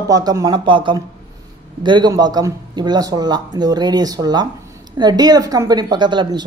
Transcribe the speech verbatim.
பாக்கம், மணப்பாக்கம், கருகம்பாக்கம் இப்படிலாம் சொல்லலாம். இந்த ஒரு ரேடியஸ் சொல்லலாம். இந்த டிஎல்எஃப் கம்பெனி பக்கத்தில் அப்படின்னு